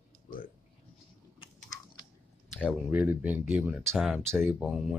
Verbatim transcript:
But I haven't really been given a timetable on when